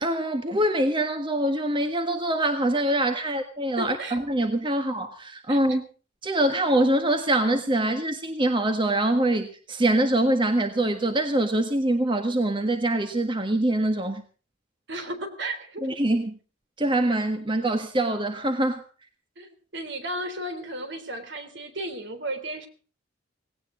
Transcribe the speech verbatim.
嗯，不会每天都做，我就每天都做的话，好像有点儿太累了，而且好像也不太好。嗯，这个看我什么时候想得起来，就是心情好的时候，然后会闲的时候会想起来做一做，但是有时候心情不好，就是我能在家里是躺一天那种。对，就还蛮蛮搞笑的。那你刚刚说你可能会喜欢看一些电影或者电视